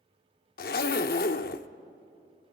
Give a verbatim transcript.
(no speech)